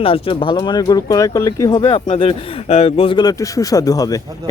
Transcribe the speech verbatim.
আর ভালো মানের গরু ক্রয় করলে কি হবে, আপনাদের গোশগুলো একটু সুস্বাদু হবে।